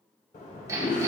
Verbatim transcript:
(no speech)